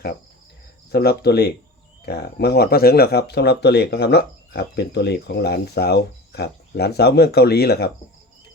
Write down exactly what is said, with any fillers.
ครับสำหรับตัวเลขก็มาหอดมาถึงแล้วครับสำหรับตัวเลขนะครับเนาะครับเป็นตัวเลขของหลานสาวครับหลานสาวเมืองเกาหลีแหละครับ